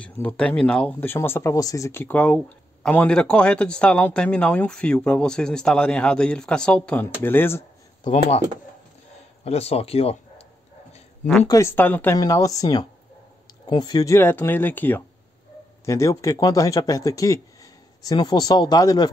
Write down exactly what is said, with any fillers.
no terminal. Deixa eu mostrar para vocês aqui qual a maneira correta de instalar um terminal em um fio, para vocês não instalarem errado aí e ele ficar soltando, beleza? Então vamos lá. Olha só aqui, ó. Nunca instale um terminal assim, ó, com fio direto nele aqui, ó. Entendeu? Porque quando a gente aperta aqui, se não for soldado, ele vai